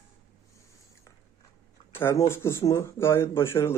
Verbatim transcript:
Termos kısmı gayet başarılı.